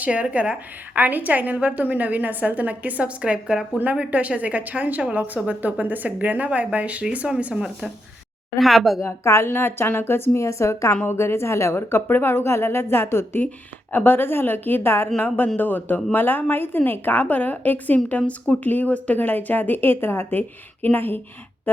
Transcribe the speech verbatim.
Share करा आणि चॅनलवर तुम्ही नवीन असाल तर नक्की सबस्क्राईब करा. पुन्हा भेटू अशाच एका छानशा व्लॉगसोबत. तोपर्यंत सगळ्यांना बाय बाय. श्री स्वामी समर्थ. तर हा बघा, काल ना अचानकच मी असं काम वगैरे झाल्यावर कपडे वाळू घालायलाच जात होती. बरं झालं की दार न बंद होतं. मला माहीत नाही का बरं एक सिम्पटम्स कुठलीही गोष्ट घडायच्या आधी येत राहते की नाही.